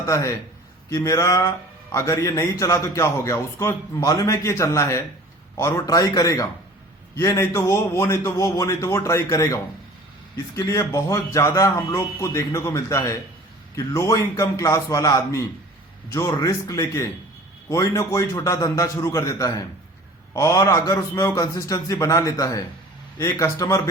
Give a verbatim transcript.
है कि मेरा अगर ये नहीं चला तो क्या हो गया, उसको मालूम है कि ये चलना है और वो ट्राई करेगा, ये नहीं तो वो वो नहीं तो वो वो नहीं तो वो ट्राई करेगा वो। इसके लिए बहुत ज्यादा हम लोग को देखने को मिलता है कि लो इनकम क्लास वाला आदमी जो रिस्क लेके कोई ना कोई छोटा धंधा शुरू कर देता है और अगर उसमें वो कंसिस्टेंसी बना लेता है, एक कस्टमर